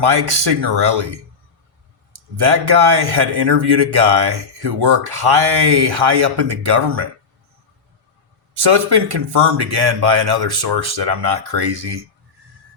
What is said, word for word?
Mike Signorelli. That guy had interviewed a guy who worked high, high up in the government. So it's been confirmed again by another source that I'm not crazy.